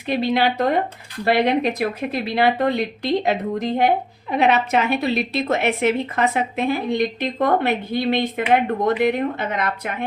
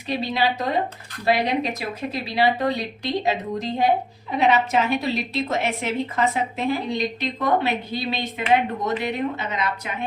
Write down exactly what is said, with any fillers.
इसके बिना तो बैगन के चोखे के बिना तो लिट्टी अधूरी है। अगर आप चाहें तो लिट्टी को ऐसे भी खा सकते हैं। इन लिट्टी को मैं घी में इस तरह डुबो दे रही हूँ। अगर आप चाहें